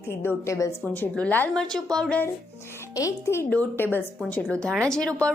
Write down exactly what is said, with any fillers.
થી દોઢ table spoon જેટલું લાલ મરચું પાવડર, એકથી દોઢ ટેબલ સ્પૂન જેટલું ધાણા જીરું પાવડર,